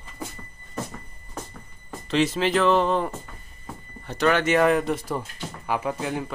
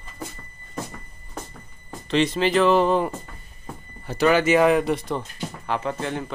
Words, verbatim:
तो इसमें जो हथौड़ा दिया है दोस्तों आपातकालीन